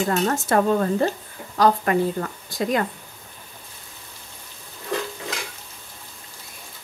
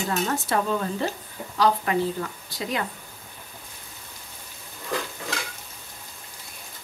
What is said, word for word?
இதாம stove வந்து of பண்ணிடலாம். சரியா?